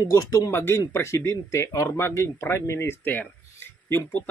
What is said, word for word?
gustong maging presidente or maging prime minister, yung puta